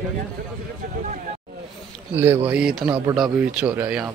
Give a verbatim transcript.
ले भाई इतना बड़ा बीच हो रहा है यहाँ।